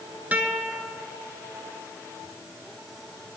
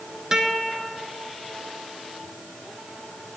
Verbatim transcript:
(no speech)